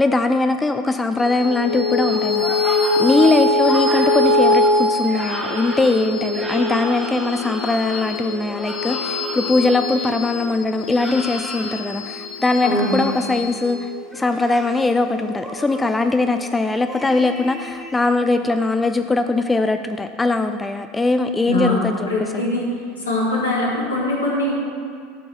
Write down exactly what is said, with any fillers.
దాని వెనక ఒక సాంప్రదాయం లాంటివి కూడా ఉంటాయి కదా. నీ లైఫ్లో నీకంటూ కొన్ని ఫేవరెట్ ఫుడ్స్ ఉన్నాయా, ఉంటే ఏంటవి అండ్ దాని వెనక ఏమైనా సాంప్రదాయాలు లాంటివి ఉన్నాయా? లైక్ ఇప్పుడు పూజలప్పుడు పరమాన్నం వండడం ఇలాంటివి చేస్తూ ఉంటారు కదా, దాని వెనక కూడా ఒక సైన్స్ సాంప్రదాయం అని ఏదో ఒకటి ఉంటుంది. సో నీకు అలాంటివి నచ్చుతాయా, లేకపోతే అవి లేకుండా నార్మల్గా ఇట్లా నాన్ వెజ్ కూడా కొన్ని ఫేవరెట్ ఉంటాయి అలా ఉంటాయా? ఏం ఏం జరుగుతుంది చెప్పు అసలు. సాంప్రదాయాలు కొన్ని కొన్ని